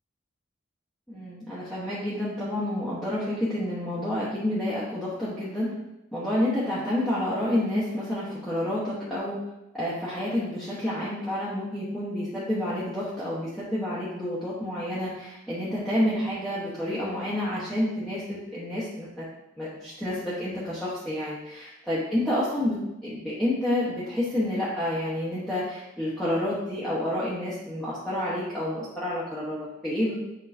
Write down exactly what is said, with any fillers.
إمم، أنا فاهماك جدًا طبعًا ومقدّرة فكرة إن الموضوع أكيد مضايقك وضاغطك جدًا، موضوع إن أنت تعتمد على آراء الناس مثلًا في قراراتك أو آآ في حياتك بشكل عام فعلًا ممكن يكون بيسبب عليك ضغط أو بيسبب عليك ضغوطات معيّنة، إن أنت تعمل حاجة بطريقة معيّنة عشان تناسب الناس ما تنا ما مش تناسبك أنت كشخص يعني. طيب أنت أصلًا بت ب إمتى بتحس إن لأ، يعني إن أنت القرارات دي أو آراء الناس مأثّرة عليك أو مأثّرة على قراراتك، في إيه